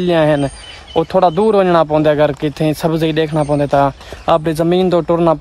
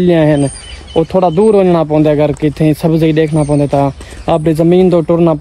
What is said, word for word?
हैं वो थोड़ा दूर होना पौंदा करके इत्थे सब्जी देखना पौंदा, तो अपनी जमीन तो टुरना